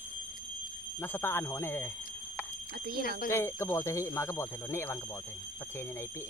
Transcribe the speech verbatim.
nasa taan ho ne ati yin ang kay kabol te hi ma kabol te lo ne wang kabol te pathe ne nei pi